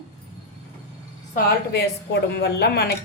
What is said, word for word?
salt వేసుకోవడం వల్ల మనకి